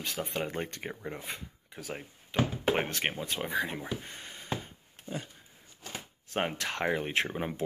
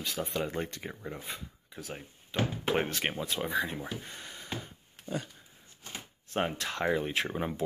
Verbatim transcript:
stuff that I'd like to get rid of, because I don't play this game whatsoever anymore. Eh, it's not entirely true, but I'm bored.